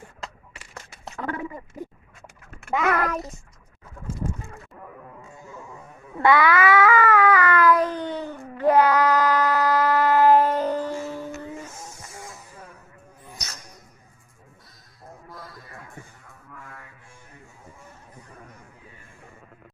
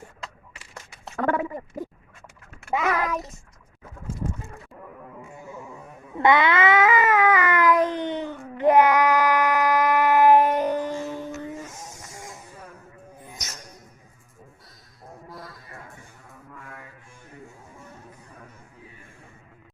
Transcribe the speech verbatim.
Bye! Bye, guys!